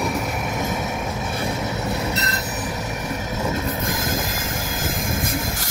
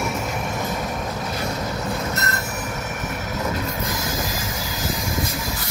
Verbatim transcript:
(no speech)